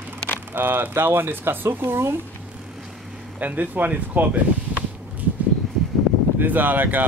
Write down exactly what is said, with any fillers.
Uh, that one is Kasuku room, and this one is Kobe. These are like a